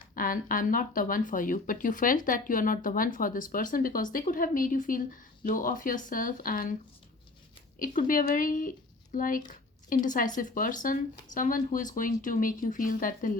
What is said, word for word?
and I'm not the one for you, but you felt that you are not the one for this person because they could have made you feel low of yourself, and it could be a very like indecisive person, someone who is going to make you feel that they